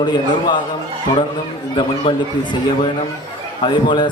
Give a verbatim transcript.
நிர்வாகம் தொடர்ந்தும் இந்த முன்பள்ளிக்கு செய்ய வேண்டும். அதே போல